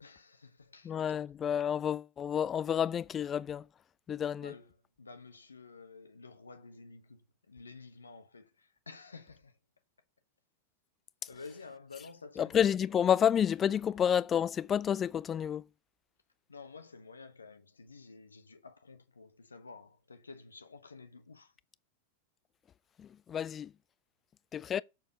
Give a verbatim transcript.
Ouais, bah on va, on va- on verra bien qui ira bien, le dernier. Ouais, bah monsieur euh, le roi des énigmes, l'énigma en fait. Bah, vas-y, hein, balance à ton Après, j'ai tour. dit pour ma famille, j'ai pas dit comparé à toi. C'est pas toi, c'est quoi ton niveau? Non, moi c'est moyen quand même. Je t'ai dit, j'ai j'ai dû apprendre pour te savoir, hein. T'inquiète, je me suis entraîné de ouf. Vas-y, t'es prêt?